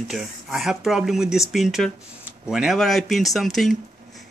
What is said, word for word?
printer. I have problem with this printer. Whenever I print something,